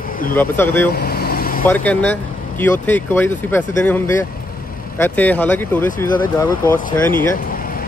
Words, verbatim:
ਲੱਭ ਸਕਦੇ ਹੋ। ਫਰਕ ਇੰਨਾ ਕਿ ਉੱਥੇ ਇੱਕ ਵਾਰੀ ਤੁਸੀਂ ਪੈਸੇ ਦੇਣੇ ਹੁੰਦੇ ਆ, ਇੱਥੇ ਹਾਲਾਂਕਿ ਟੂਰਿਸਟ ਵੀਜ਼ਾ ਤੇ ਜਾ ਕੋਈ ਕੋਸਟ ਹੈ ਨਹੀਂ ਹੈ,